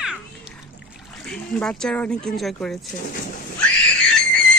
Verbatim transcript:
বাচ্চারা অনেক এনজয় করেছে।